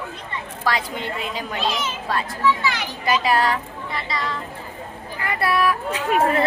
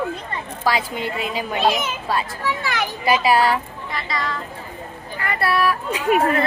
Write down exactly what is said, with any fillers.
પાંચ મિનિટ રહીને મળીએ પાછા. ટાટા ટાટા ટાટા.